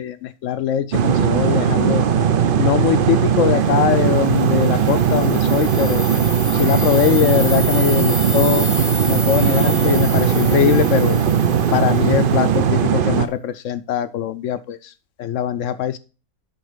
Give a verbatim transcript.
mezclar leche con cebolla, es algo no muy típico de acá, de, donde, de la costa donde soy, pero sí la probé y de verdad que me gustó, no puedo negar que me pareció increíble, pero para mí el plato típico que más representa a Colombia, pues, es la bandeja paisa.